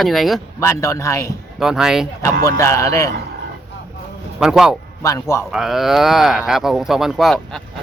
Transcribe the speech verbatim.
อยู่ไหนเงี้ยบ้านดอนไฮดอนไฮตำบลดาราแดงบ้านเข้าบ้านเข้าเออครับพระหงส์ทองบ้านเข้า